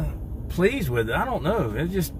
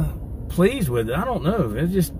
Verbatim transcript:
pleased with it. I don't know. It just